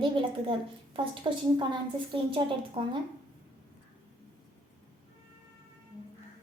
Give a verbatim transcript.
விளக்குக. First கொஸ்டினுக்கான answer screenshot எடுத்துக்கோங்க.